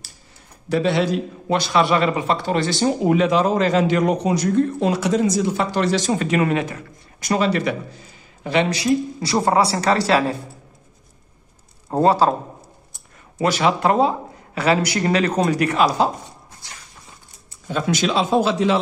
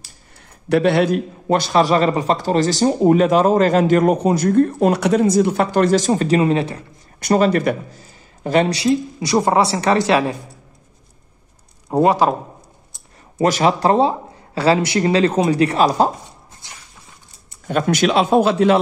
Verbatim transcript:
دابا هذه واش خارجه غير بالفاكتوريزاسيون ولا ضروري غندير لو كونجوغي ونقدر نزيد الفاكتوريزاسيون في الدينوميناتور. شنو غندير دابا؟ غنمشي نشوف الراسين كاري تاع ناف هو ثلاثة. واش هاد ثلاثة غنمشي قلنا لكم لديك الفا، غتمشي لالفا وغدير لها